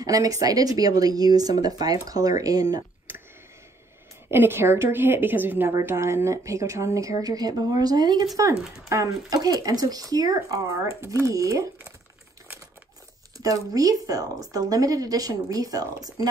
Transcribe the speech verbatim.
And I'm excited to be able to use some of the five color in in a character kit because we've never done Peikochan in a character kit before, so I think it's fun. Um, okay, and so here are the, the refills, the limited edition refills. Now,